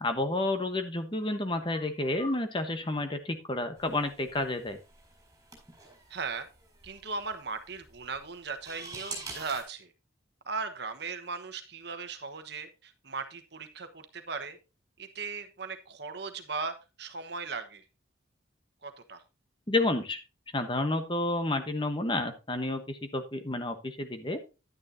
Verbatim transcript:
আবহাওয়া ও রোগের ঝুঁকিও কিন্তু মাথায় রেখে মানে চাষের সময়টা ঠিক করা কা অনেকটাই কাজে দেয়। হ্যাঁ, কিন্তু আমার মাটির গুণাগুণ যাচাই নিয়েও দ্বিধা আছে। আর গ্রামের মানুষ কিভাবে সহজে মাটির পরীক্ষা করতে পারে, এতে মানে খরচ বা সময় লাগে কতটা? দেখুন স সাধারণত মাটির নমুনা স্থানীয় কৃষি কফি মানে অফিসে দিলে